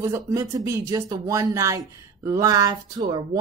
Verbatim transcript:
was meant to be just a one night live tour.